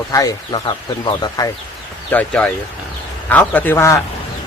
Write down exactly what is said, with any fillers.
ไทยนะครับเพิ่นเว้าตะไทยจ่อยๆเอาก็ถือว่า